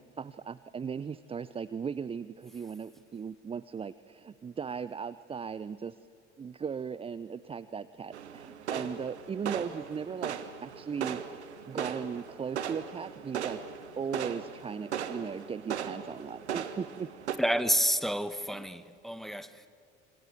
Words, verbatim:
and then he starts like wiggling because he wanna he wants to like dive outside and just go and attack that cat. And uh, even though he's never like actually gotten close to a cat, he's like always trying to, you know, get his hands on one. That is so funny. Oh my gosh.